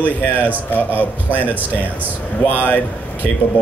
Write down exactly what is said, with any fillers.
Really has a, a planted stance, wide, capable.